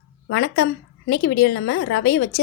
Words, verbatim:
வணக்கம். இன்னைக்கு வீடியோவில் நம்ம ரவையை வச்சு